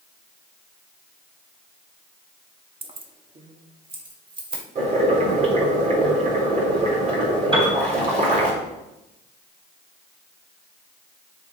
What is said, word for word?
(no speech)